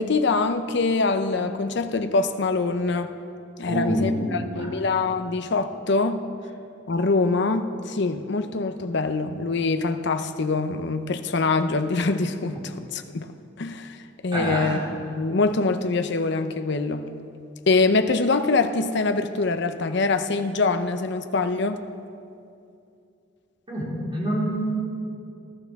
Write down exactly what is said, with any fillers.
Sentita anche al concerto di Post Malone, era mi sembra il duemiladiciotto a Roma, sì, molto molto bello, lui fantastico, un personaggio al di là di tutto, insomma. E molto molto piacevole anche quello. E mi è piaciuto anche l'artista in apertura in realtà, che era Saint John, se non sbaglio. Mm, non-